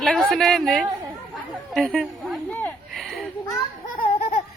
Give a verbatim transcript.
అలా కూర్చున్నాయండి.